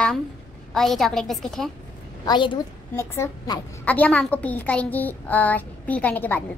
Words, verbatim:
आम और ये चॉकलेट बिस्किट है और ये दूध मिक्स नाइट। अभी हम आम को पील करेंगी और पील करने के बाद